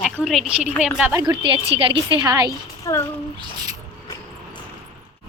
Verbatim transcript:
এখন ready shady হয়ে আমরা আবার ঘুরতে যাচ্ছি। গার্গি সে হাই। হ্যালো।